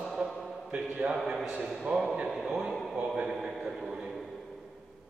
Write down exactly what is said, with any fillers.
perché abbia misericordia di noi poveri peccatori.